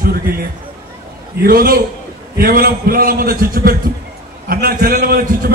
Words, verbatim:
Surety లేదు. ఈరోజు కేవలం కులాల మధ్య చిచ్చు పెడుతూ అన్న చెల్లెల మధ్య చిచ్చు